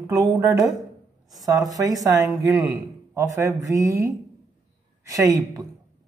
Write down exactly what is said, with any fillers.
included surface angle of a V shape